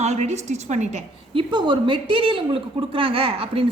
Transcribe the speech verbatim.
Already stitch பண்ணிட்டேன். இப்போ ஒரு மெட்டீரியல் உங்களுக்கு கொடுக்குறாங்க அப்படின்னு